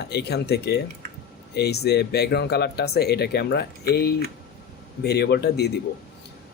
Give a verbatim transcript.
এখান থেকে এই যে ব্যাকগ্রাউন্ড কালারটা আছে এটাকে আমরা এই ভেরিয়েবলটা দিয়ে দিব।